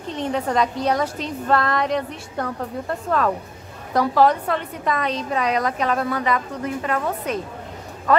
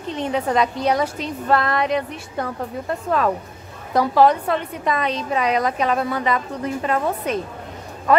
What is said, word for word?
Que linda essa daqui, elas têm várias estampas, viu, pessoal? Então pode solicitar aí para ela que ela vai mandar tudo para você.